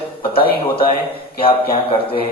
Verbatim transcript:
पता ही होता है कि आप क्या करते हैं।